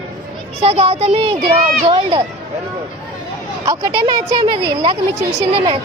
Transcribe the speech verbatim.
So Gautami gold ఒకటే match అది ఇందాక మీరు చూసిందే మ్యాచ్.